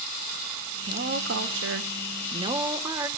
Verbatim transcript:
No culture, no art.